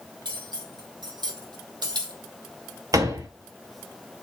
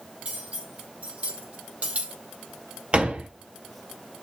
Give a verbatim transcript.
(no speech)